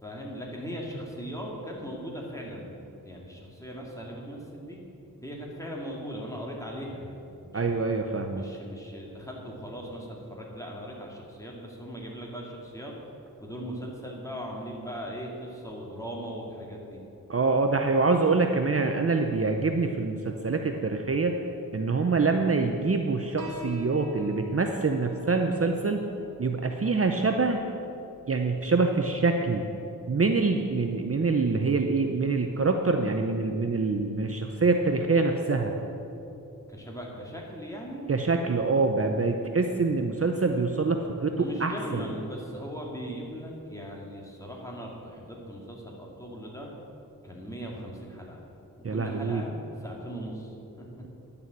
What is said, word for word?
فاهم؟ لكن هي الشخصيات كانت موجوده فعلا، يعني الشخصيه نفسها اللي بتمثل دي هي كانت فعلا موجوده وانا قريت عليها. ايوه ايوه فاهم. مش مش دخلت وخلاص مثلا اتفرجت، لا انا قريت على الشخصيات، بس هم جايبين لك بقى الشخصيات ودول مسلسل بقى وعاملين بقى ايه قصه ودراما والحاجات دي. اه اه ده حقيقي. وعاوز اقول لك كمان، يعني انا اللي بيعجبني في المسلسلات التاريخيه ان هما لما يجيبوا الشخصيات اللي بتمثل نفسها المسلسل يبقى فيها شبه، يعني شبه في الشكل من ال من من اللي هي الايه من الكاركتر، يعني من ال من ال من الشخصيه التاريخيه نفسها كشبه كشكل يعني كشكل. اه ب- بتحس ان المسلسل بيوصل لك فكرته مش احسن. دايما، بس هو بيجيب لك يعني الصراحه انا حضرت مسلسل ارطغرل ده كان مية وخمسين حلقه، يا كل لهوي. حلقه ساعتين ونص